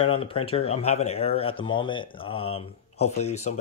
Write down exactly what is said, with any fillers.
Turn on the printer. I'm having an error at the moment. Um, hopefully somebody